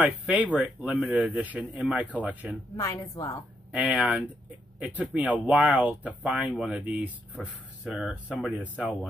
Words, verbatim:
My favorite limited edition in my collection. Mine as well. And it took me a while to find one of these for, for somebody to sell one.